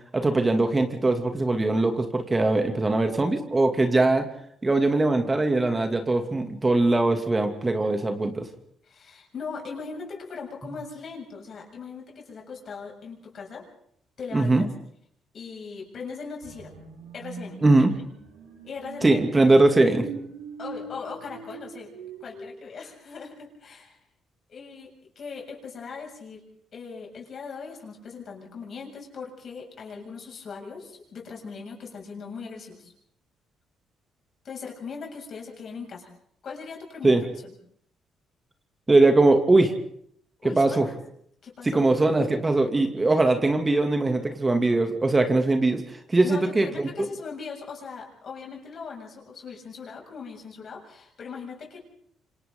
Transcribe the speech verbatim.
atropellando gente y todo eso porque se volvieron locos porque a ver, empezaron a ver zombies, o que ya, digamos, yo me levantara y de la nada ya todo, todo el lado estuviera plegado de esas vueltas. No, imagínate que fuera un poco más lento, o sea, imagínate que estés acostado en tu casa, te levantas Ujú, y prendes el noticiero, R C N, ujú. y R C N Sí, prende recién. o, o, o Caracol, no sé, cualquiera que veas, y que empezara a decir, eh, el día de hoy estamos presentando inconvenientes porque hay algunos usuarios de Transmilenio que están siendo muy agresivos. Entonces se recomienda que ustedes se queden en casa. ¿Cuál sería tu primera Sí. reacción? Yo diría como, uy, ¿qué Uy, pasó? zonas, ¿qué Sí, pasó? como zonas, ¿qué pasó? Y ojalá tengan videos, no imagínate que suban videos, o será que no suben videos. Que yo No, siento yo que, creo, yo creo que si suben videos, o sea, obviamente lo van a su- subir censurado, como medio censurado, pero imagínate que